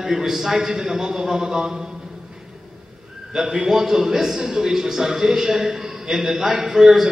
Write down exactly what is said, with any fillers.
We recite it in the month of Ramadan, that we want to listen to each recitation in the night prayers